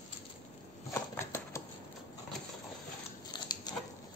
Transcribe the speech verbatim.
(no speech)